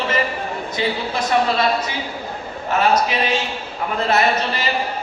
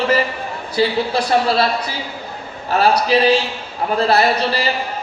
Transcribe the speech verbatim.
সেই প্রত্যাশা আমরা রাখছি। আর আজকের এই আমাদের আয়োজনের